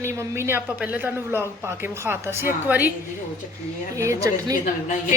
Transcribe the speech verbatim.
ਨਹੀਂ ਮੰਮੀ ਨੇ ਆਪਾਂ ਪਹਿਲਾਂ ਤੁਹਾਨੂੰ ਵਲੌਗ ਪਾ ਕੇ ਵਿਖਾਤਾ ਸੀ ਇੱਕ ਵਾਰੀ। ਇਹ ਚਟਨੀ